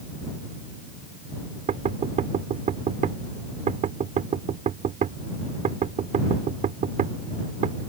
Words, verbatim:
(no speech)